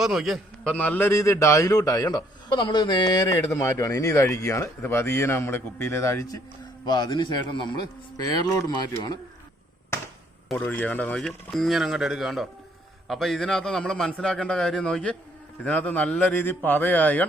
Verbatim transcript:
അപ്പോൾ നോക്കിയേ, ഇപ്പം നല്ല രീതിയിൽ ഡൈലൂട്ടായി കണ്ടോ. അപ്പോൾ നമ്മൾ നേരെ എടുത്ത് മാറ്റുവാണ്. ഇനി ഇത് അഴിക്കുകയാണ്. ഇത് പതിയെ നമ്മൾ കുപ്പിയിലേത് അഴിച്ച് അപ്പോൾ അതിനുശേഷം നമ്മൾ സ്പെയറിലോട്ട് മാറ്റുവാണ്. അങ്ങോട്ട് ഒഴിക്കുക കണ്ടോ, നോക്കി ഇങ്ങനെ അങ്ങോട്ട് എടുക്കുക കണ്ടോ. അപ്പോൾ ഇതിനകത്ത് നമ്മൾ മനസ്സിലാക്കേണ്ട കാര്യം നോക്കി, ഇതിനകത്ത് നല്ല രീതിയിൽ പതയായി